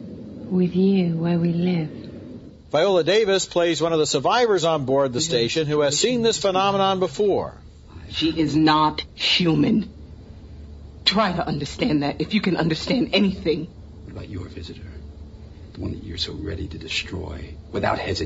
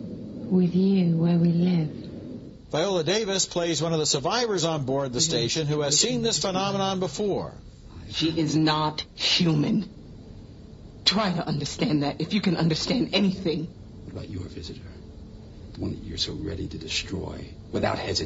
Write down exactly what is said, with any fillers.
with you where we live. Viola Davis plays one of the survivors on board the station who has seen this phenomenon before. She is not human. Try to understand that, if you can understand anything. What about your visitor? The one that you're so ready to destroy without hesitation?